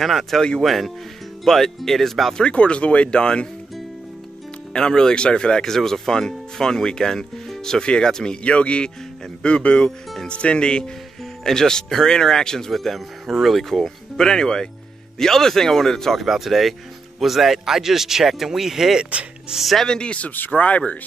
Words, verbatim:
cannot tell you when, but it is about three quarters of the way done, and I'm really excited for that because it was a fun, fun weekend. Sophia got to meet Yogi and Boo Boo and Cindy, and just her interactions with them were really cool. But anyway, the other thing I wanted to talk about today was that I just checked and we hit seventy subscribers.